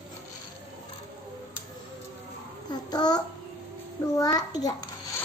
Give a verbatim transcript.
Satu, dua, tiga.